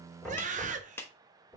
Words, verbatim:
(no speech)